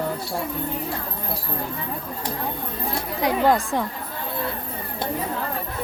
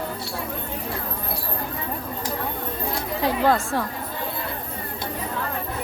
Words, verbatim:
Kahit basa.